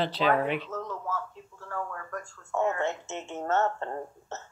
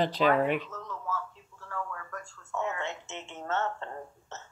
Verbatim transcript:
Terry. Lula want people to know where Butch was buried. Oh, they dig him up and